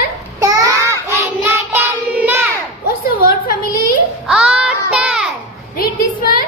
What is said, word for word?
What's the word family? Otter. Read this one.